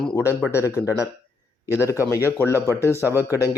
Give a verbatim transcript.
உடன்பட்டிருக்கின்றனர். இதற்கமைய கொல்லப்பட்டு சவக்கிடங்கில்